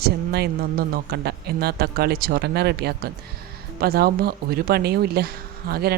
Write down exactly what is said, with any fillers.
ചെന്ന ഇന്നൊന്നും നോക്കണ്ട, എന്നാൽ തക്കാളി ചൊറന റെഡിയാക്കും. അപ്പം അതാവുമ്പോൾ ഒരു പണിയും ഇല്ല. ആകെ